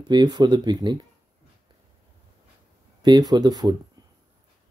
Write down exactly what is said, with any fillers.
pay for the picnic, pay for the food.